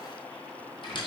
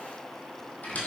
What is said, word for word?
(no speech)